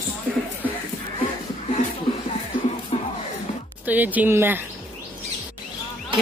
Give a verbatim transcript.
तो ये जिम में